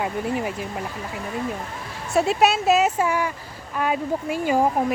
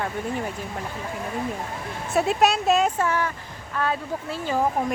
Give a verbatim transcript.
Sabi ninyo, medyo malaki-laki na rin yun. So, depende sa uh, bubuk ninyo kung may